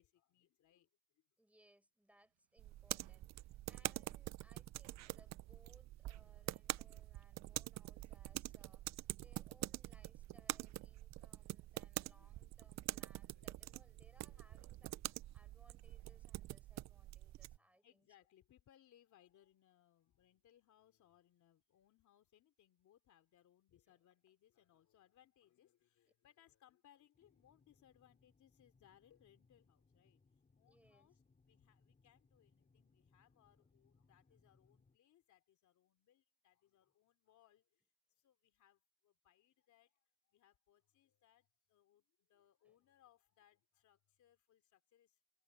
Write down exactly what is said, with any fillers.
basic needs, right? Yes, that's important. And I think the both uh, rental and own house has uh, their own lifestyle, incomes, and long-term plans. That you know, there are having some advantages and disadvantages. I think so. Exactly. People live either in a rental house or in a own house, anything. Both have their own disadvantages and also advantages. But as comparingly, more disadvantages is there in rental house, right? Own Yes, house, we have we can do anything. We have our own. That is our own place. That is our own building. That is our own wall. So we have uh, buyed that. We have purchased that. Uh, o- the owner of that structure, full structure is